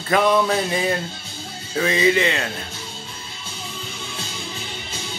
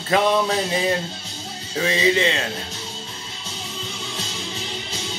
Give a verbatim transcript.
coming in, three it in.